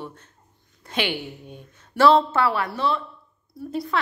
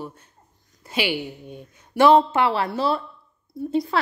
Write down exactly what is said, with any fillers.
Hey, no power, no, in fact,